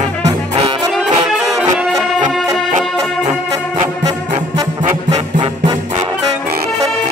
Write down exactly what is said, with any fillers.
(no speech)